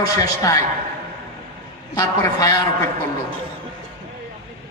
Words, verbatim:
শেষ নাই, তারপরে ফায়ার ওপেন করলো।